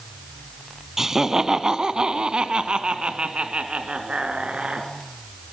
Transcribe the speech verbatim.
(no speech)